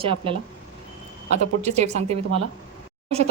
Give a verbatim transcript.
आपल्याला आता पुढची स्टेप सांगते मी तुम्हाला.